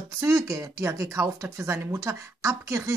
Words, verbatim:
Züge, die er gekauft hat für seine Mutter, abgerissen